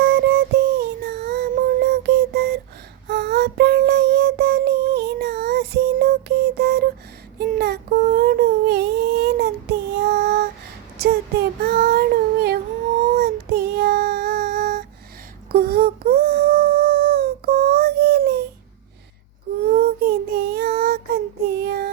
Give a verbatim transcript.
ಬಾರದೆ ನಾ ಮುಳುಗಿದರು, ಆ ಪ್ರಳಯದಲ್ಲಿ ನಾ ಸಿಲುಕಿದರು, ನಿನ್ನ ಕೂಡುವೇನಂತೀಯ, ಜೊತೆ ಬಾಳುವೆ ಹೂ ಅಂತೀಯ. ಕೂಗು ಕೋಗಿಲೆ ಕೂಗಿದೆ ಯಾಕಂತೀಯ.